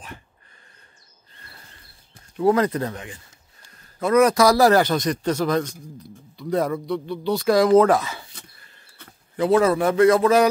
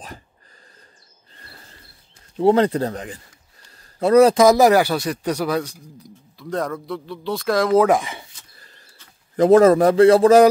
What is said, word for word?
Då går man inte den vägen. Jag har några tallar här som sitter som de där. De, de, de ska jag vårda. Jag vårdar dem. Jag, jag vårdar